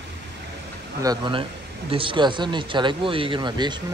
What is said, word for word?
Millat buni deskasi nechalik bu? yigirma besh mi?